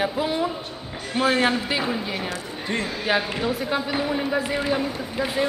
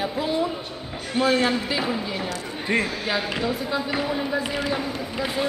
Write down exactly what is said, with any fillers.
Po unë, më janë vdekur ndjenjat. Ti? Ja, kuptoj se kam filluar në Gazeru, jam në Gazeru.